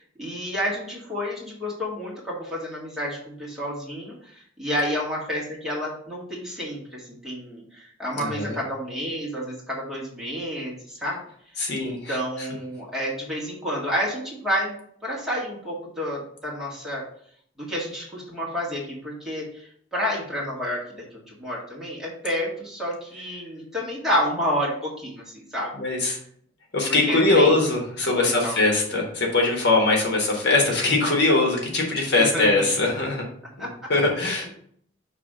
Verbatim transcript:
E a gente foi, a gente gostou muito, acabou fazendo amizade com o pessoalzinho, e aí é uma festa que ela não tem sempre, assim, tem é uma vez a Aham. cada um mês, às vezes cada dois meses, sabe. Sim. Então, é de vez em quando. Aí a gente vai para sair um pouco do da nossa do que a gente costuma fazer aqui, porque para ir para Nova York daqui onde eu moro também, é perto, só que também dá uma hora e pouquinho, assim, sabe. Mas eu fiquei Porque tem curioso sobre oi, essa fala. festa. Você pode me falar mais sobre essa festa? Eu fiquei curioso, que tipo de festa é essa?